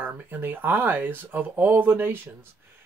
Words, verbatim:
in the eyes of all the nations,